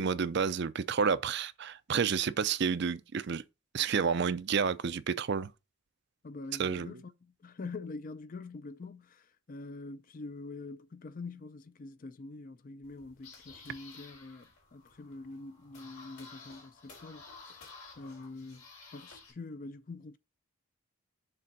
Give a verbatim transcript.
moi de base le pétrole. Après, après je sais pas s'il y a eu de. je me- Est-ce qu'il y a vraiment eu de guerre à cause du pétrole? Ah bah la guerre Ça, du je. Golfe, hein. La guerre du Golfe complètement. Euh, puis euh, ouais, il y a beaucoup de personnes qui pensent aussi que les États-Unis, entre guillemets, ont déclenché une guerre euh, après le, le, le- les attentats du onze septembre. Euh, parce que bah, du coup, le groupe